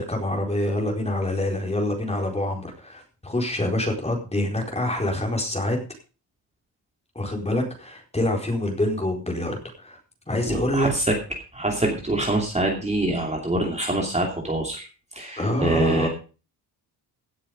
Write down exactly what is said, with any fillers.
نركب عربية، يلا بينا على لالا، يلا بينا على ابو عمرو. تخش يا باشا تقضي هناك احلى خمس ساعات، واخد بالك، تلعب فيهم البنج والبلياردو. عايز اقول لك. حاسك حاسك بتقول خمس ساعات دي على اعتبار ان خمس ساعات متواصل. اه. آه،